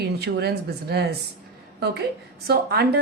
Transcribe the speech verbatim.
insurance business. Okay, so under